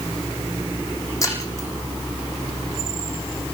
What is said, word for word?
(no speech)